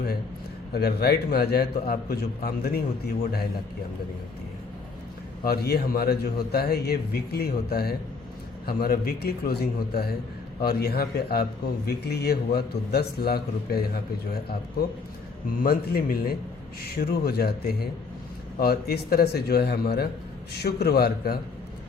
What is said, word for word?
है अगर राइट में आ जाए तो आपको जो आमदनी होती है वो ढाई लाख की आमदनी होती है। और ये हमारा जो होता है ये वीकली होता है, हमारा वीकली क्लोजिंग होता है। और यहाँ पे आपको वीकली ये हुआ तो दस लाख रुपया यहाँ पे जो है आपको मंथली मिलने शुरू हो जाते हैं। और इस तरह से जो है हमारा शुक्रवार का